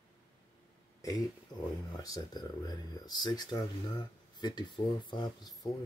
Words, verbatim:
eight, oh, you know, I said that already. six times nine, fifty-four, five plus four.